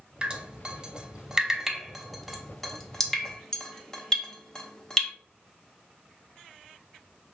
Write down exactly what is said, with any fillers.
(no speech)